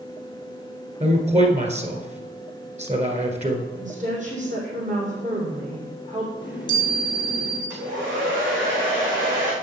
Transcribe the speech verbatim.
Let me point myself, said I after. Instead she set her mouth firmly, help